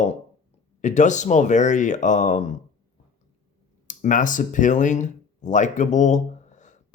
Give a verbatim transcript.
It does smell very um, mass appealing, likable,